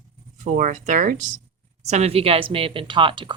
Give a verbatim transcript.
four thirds. Some of you guys may have been taught to